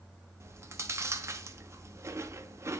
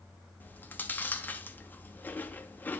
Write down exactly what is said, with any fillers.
(no speech)